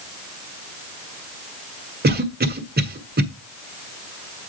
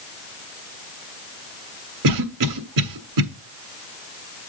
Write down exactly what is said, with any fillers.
(no speech)